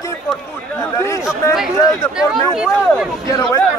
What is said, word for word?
For food. The rich men, the poor men get away.